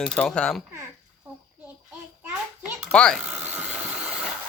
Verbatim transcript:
หนึ่งสองสามไป